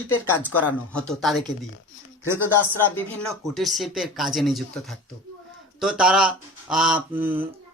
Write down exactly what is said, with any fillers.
শিল্পের কাজ করানো হতো তাদেরকে দিয়ে। ক্রীতদাসরা বিভিন্ন কুটির শিল্পের কাজে নিযুক্ত থাকতো। তো তারা